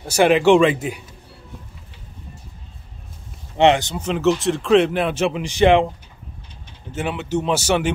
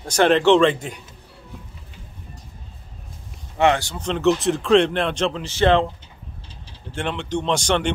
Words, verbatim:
That's how that go right there. All right, so I'm finna go to the crib now, jump in the shower, and then I'm gonna do my Sunday